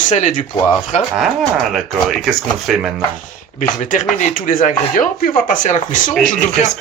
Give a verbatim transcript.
sel et du poivre. Hein. Ah, d'accord. Et qu'est-ce qu'on fait maintenant? Mais je vais terminer tous les ingrédients, puis on va passer à la cuisson. Et, je et devrais...